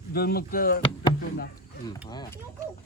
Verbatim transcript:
Doon magka-picture na. Hmm.